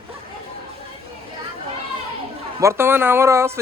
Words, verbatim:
ବର୍ତ୍ତମାନ ଆମର